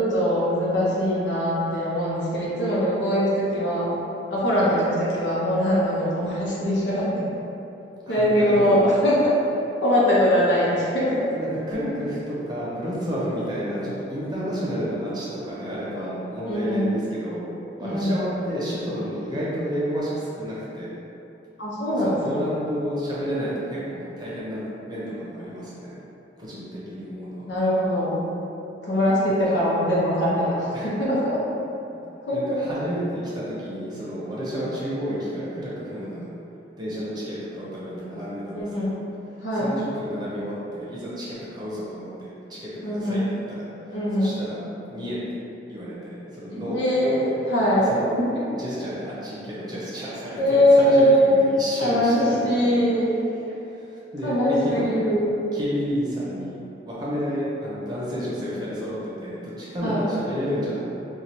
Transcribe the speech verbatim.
ちょっと難しいなって思うんですけど、いつも旅行行くときは、あ、ポーランドに行くときは、ポーランドの友達と一緒なんで、何にも困ったことはないっていう。なんかクラクフとかブロツワフみたいなちょっとインターナショナルな街とかであれば問題ないんうん。ですけど、ワルシャワっうん。て首都なのに意外と英語話者少なくて、あ、そうそう、ポーラなんですか。ンド語喋れないと結構大変な面とかもありますね。個人的に思うのは。なるほど。友達と行ったからもう全部わかってます。なんか初めて来た時に、そのワルシャワ中央駅からクラクフまでの電車のチケット買うために並んでたんですけど、うん。はい。さんじゅっぷん並び終わって、いざチケット買うぞと思って、チケットくださいってうん。言ったら、うん。そしたらにえんって言われて、そのノー、ノーえとー、はい。そのジェスチャーであっち行けのジェスチャーされて、さんじゅっぷん一えー、悲緒にしてもらって、しい。で、悲し駅のすぎる。警備員さんに、若めであの男性女性ふたり揃ってて、どっちかならはい。喋れるんじゃ